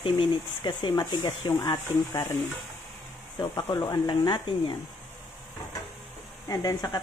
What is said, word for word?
thirty minutes kasi matigas yung ating karne. So, pakuluan lang natin yan. And then, saka